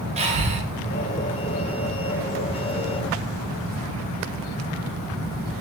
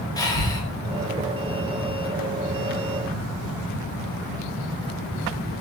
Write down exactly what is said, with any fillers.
(no speech)